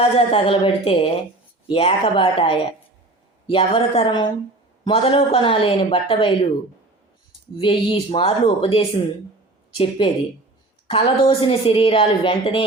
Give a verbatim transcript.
రాజా తగలబెడితే ఏకబాటాయ ఎవరి తరము మొదలు కొనాలేని బట్టబయలు వెయ్యి మార్లు ఉపదేశం చెప్పేది. కలదోసిన శరీరాలు వెంటనే